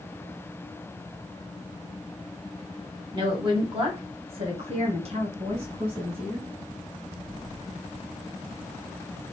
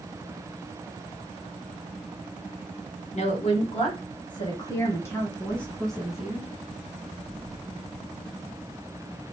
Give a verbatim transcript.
No, it wouldn't, Gluck, said a clear, metallic voice close at his ear.